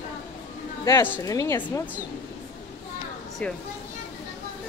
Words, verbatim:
Даша, на меня смотришь? Все.